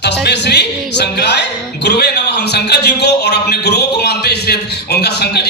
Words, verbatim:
तस्मै श्री शंकराय गुरुवे नमः। हम शंकर जी को और अपने गुरुओं को मानते हैं, इसलिए उनका शंकर जी